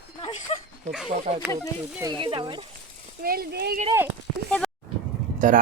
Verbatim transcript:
तर